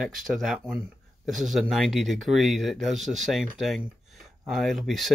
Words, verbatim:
next to that one. This is a ninety degree that does the same thing. Uh, it'll be sitting